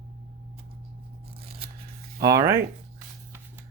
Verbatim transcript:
All right.